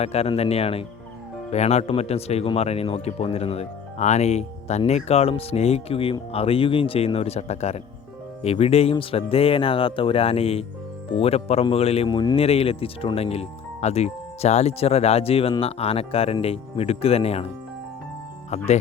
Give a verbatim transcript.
കാരൻ തന്നെയാണ് വേണാട്ടുമറ്റം ശ്രീകുമാറിനെ നോക്കി പോന്നിരുന്നത്. ആനയെ തന്നെക്കാളും സ്നേഹിക്കുകയും അറിയുകയും ചെയ്യുന്ന ഒരു ചട്ടക്കാരൻ. എവിടെയും ശ്രദ്ധേയനാകാത്ത ഒരു ആനയെ പൂരപ്പറമ്പുകളിലെ മുൻനിരയിൽ എത്തിച്ചിട്ടുണ്ടെങ്കിൽ അത് ചാലിച്ചിറ രാജീവ് എന്ന ആനക്കാരൻ്റെ മിടുക്ക് തന്നെയാണ്. അദ്ദേഹം